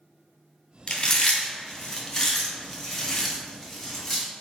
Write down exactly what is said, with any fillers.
(no speech)